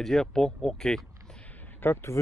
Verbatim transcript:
идея по окей. Както